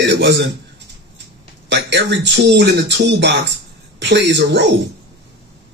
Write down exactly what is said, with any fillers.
It wasn't like every tool in the toolbox plays a role.